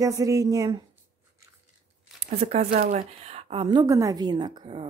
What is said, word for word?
для зрения заказала. Много новинок.